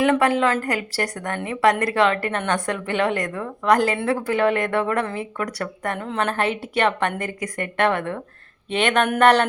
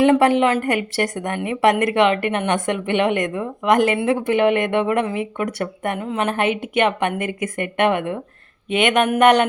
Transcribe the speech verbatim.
చిన్న పనిలో అంటే హెల్ప్ చేసేదాన్ని. పందిరి కాబట్టి నన్ను అస్సలు పిలవలేదు. వాళ్ళు ఎందుకు పిలవలేదో కూడా మీకు కూడా చెప్తాను. మన హైట్‌కి ఆ పందిరికి సెట్ అవ్వదు. ఏది అందాలని